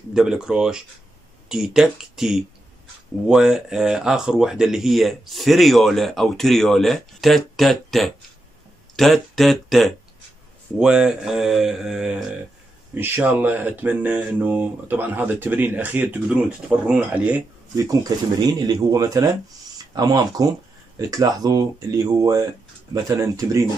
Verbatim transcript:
دبل كروش، تي تك تي، واخر وحده اللي هي ثريوله او تريوله تت تت تت تت تت تت. و ان شاء الله اتمنى انه طبعا هذا التمرين الاخير تقدرون تتمرنون عليه ويكون كتمرين، اللي هو مثلا امامكم تلاحظوا اللي هو مثلا تمرين